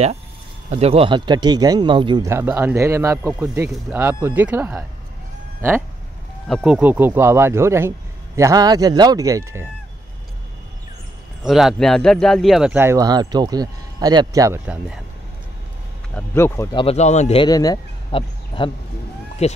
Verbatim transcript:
देखो हथकड़ी गैंग मौजूद है। अब अंधेरे में आपको कुछ दिख आपको दिख रहा है हैं? अब को को को को आवाज़ हो रही। यहाँ आके लौट गए थे और रात में आदत डाल दिया। बताए वहाँ टोक। अरे अब क्या बताएं हम, अब दुख होता। अब बताओ अंधेरे में अब हम